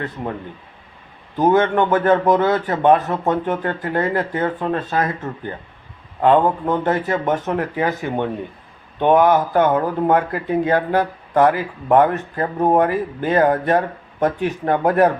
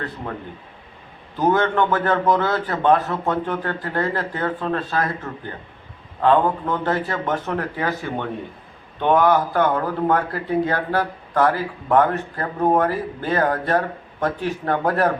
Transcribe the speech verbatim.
મંડળી તુવેરનો બજાર ભાવ રહ્યો છે બારસો પંચોતેરથી લઈને તેરસો ને સાહીઠ રૂપિયા. આવક નોંધાઈ છે બસો ને ત્યાસી મણની. તો આ હતા હળવદ માર્કેટિંગ યાર્ડના તારીખ બાવીસ ફેબ્રુઆરી બે હજાર પચીસના બજાર.